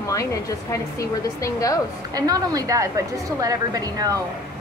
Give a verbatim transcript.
mind and just kind of see where this thing goes. And not only that, but just to let everybody know,